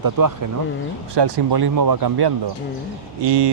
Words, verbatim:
tatuaje, ¿no? Uh-huh. O sea, el simbolismo va cambiando. Uh-huh. Y